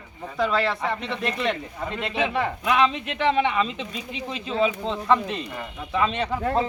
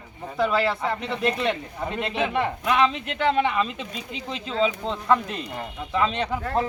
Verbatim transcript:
মুক্তার ভাই আছে, আপনি তো দেখলেন, আপনি দেখলেন না? না আমি যেটা মানে আমি তো বিক্রি করেছি অল্প সামদি, তো আমি এখন ফল